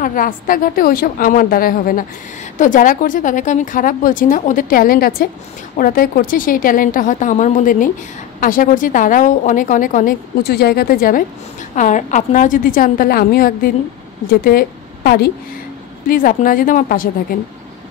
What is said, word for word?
আর রাস্তাঘাটে ওইসব আমার দ্বারাই হবে না। তো যারা করছে তাদেরকে আমি খারাপ বলছি না, ওদের ট্যালেন্ট আছে, ওরা তাই করছে, সেই ট্যালেন্টটা হয়তো আমার মধ্যে নেই। আশা করছি তারাও অনেক অনেক অনেক উঁচু জায়গাতে যাবে। আর আপনারা যদি চান তাহলে আমিও একদিন যেতে পারি, প্লিজ আপনারা যদি আমার পাশে থাকেন।